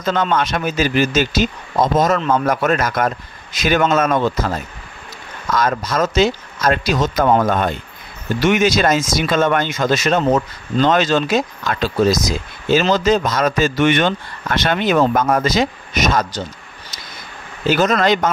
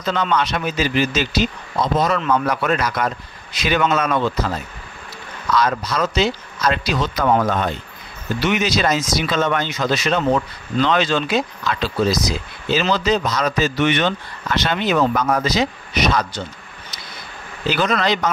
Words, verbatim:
খ্যাতনামা আসামিদের বিরুদ্ধে একটি অপহরণ মামলা করে ঢাকার শেরেবাংলা নগর থানায়, আর ভারতে আরেকটি হত্যা মামলা হয়। দুই দেশের আইনশৃঙ্খলা বাহিনীর সদস্যরা মোট নয় জনকে আটক করেছে। এর মধ্যে ভারতের দুইজন আসামি এবং বাংলাদেশে সাতজন। এই ঘটনায়